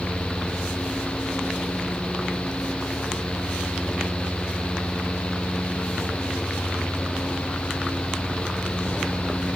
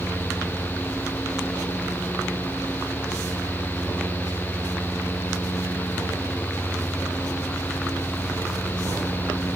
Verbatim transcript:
(no speech)